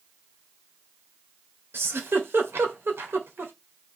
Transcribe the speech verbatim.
(no speech)